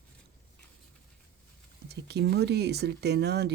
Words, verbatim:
이제 긴 머리 있을 때는